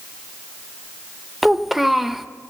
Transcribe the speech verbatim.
Puppe.